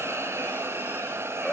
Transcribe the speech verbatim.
(no speech)